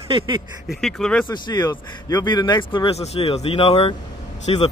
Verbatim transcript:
Clarissa Shields. You'll be the next Clarissa Shields. Do you know her? She's a